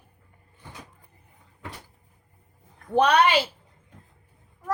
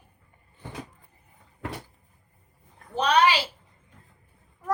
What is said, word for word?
White.